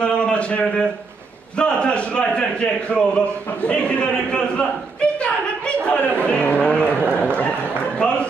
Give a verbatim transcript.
Ama çevirdi. Zaten şu right erkeğe kır oldum. İkiden yukarısına bir tane bir tane. Karısı